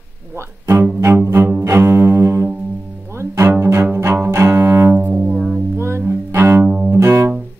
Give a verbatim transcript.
one, one, four, one,